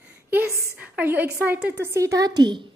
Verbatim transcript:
Yes, are you excited to see Daddy?